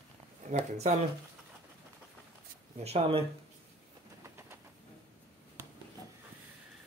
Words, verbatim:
Nakręcamy. Mieszamy.